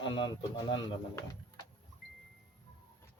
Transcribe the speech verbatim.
Anan to, anan naman yun.